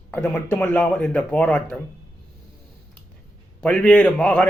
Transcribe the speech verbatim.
அது மட்டுமல்லாமல் இந்த போராட்டம் பல்வேறு மாகாண